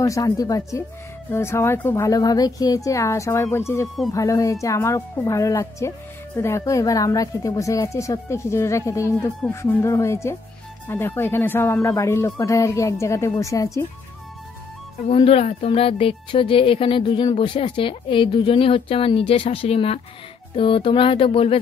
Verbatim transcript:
শান্তি পাচ্ছি। তো সবাই খুব ভালোভাবে খেয়েছে আর সবাই বলছে যে খুব ভালো হয়েছে, আমারও খুব ভালো লাগছে। তো দেখো এবার আমরা খেতে বসে গেছি। সত্যি খিচুড়িটা খেতে কিন্তু খুব সুন্দর হয়েছে। আর দেখো এখানে সব আমরা বাড়ির লোক কটায় আর কি এক জায়গাতে বসে আছি। বন্ধুরা তোমরা দেখছো যে এখানে দুজন বসে আছে, এই দুজনই হচ্ছে আমার নিজের শাশুড়ি মা। তো তোমরা হয়তো বলবে